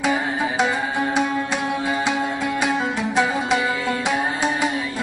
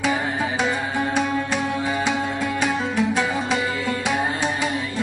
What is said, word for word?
(no speech)